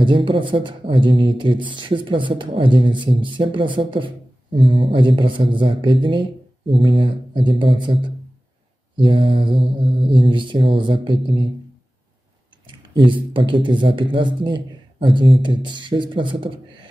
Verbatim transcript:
один процент, один и тридцать шесть процентов, один и семьдесят семь процентов, один процент за пять дней, и у меня один процент я инвестировал за пять дней. Из пакета за пятнадцать дней один и тридцать шесть процентов,